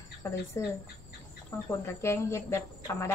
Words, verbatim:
ก็เลยซื้อบางคนกับแกงเห็ดแบบธรรมดา